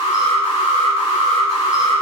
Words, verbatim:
(no speech)